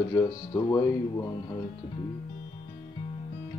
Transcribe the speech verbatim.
just the way you want her to be.